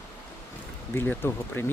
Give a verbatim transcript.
біля того приміщення.